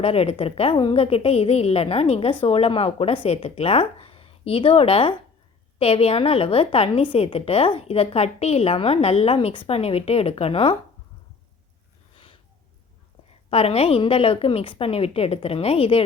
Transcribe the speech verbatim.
Powder எடுத்திருக்கேன். உங்ககிட்ட இது இல்லைன்னா நீங்கள் சோள மாவு கூட சேர்த்துக்கலாம். இதோட தேவையான அளவு தண்ணி சேர்த்துட்டு இதை கட்டி இல்லாமல் நல்லா மிக்ஸ் பண்ணி விட்டு எடுக்கணும். பாருங்கள், இந்த அளவுக்கு மிக்ஸ் பண்ணி விட்டு எடுத்துருங்க. இதை